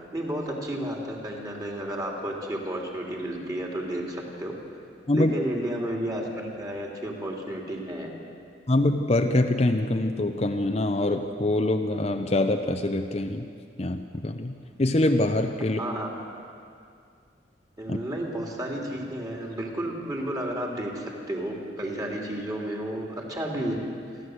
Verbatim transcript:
नहीं, बहुत अच्छी बात है, कहीं न कहीं अगर आपको अच्छी अपॉर्च्युनिटी मिलती है तो देख सकते हो। हाँ बट लेकिन इंडिया में भी आजकल क्या है, अच्छी अपॉर्च्युनिटी है। हाँ बट पर कैपिटा इनकम तो कम है ना, और वो लोग अ, ज़्यादा पैसे देते हैं यहाँ के मुकाबले, इसीलिए बाहर के लोग। हाँ, हाँ। नहीं, बहुत सारी चीज़ें हैं। बिल्कुल, बिल्कुल अगर आप देख सकते हो, कई सारी चीज़ों में वो अच्छा भी है।